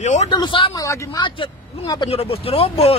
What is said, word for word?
Ya udah lu sama lagi macet, lu ngapa nyerobos-nyerobos?